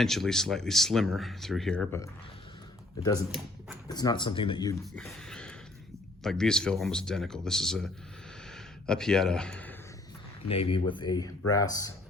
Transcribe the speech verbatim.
potentially slightly slimmer through here, but it doesn't, it's not something that you, like these feel almost identical. This is a, a Pieta navy with a brass